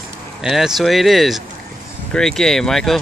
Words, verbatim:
And that's the way it is. Great game, Michael.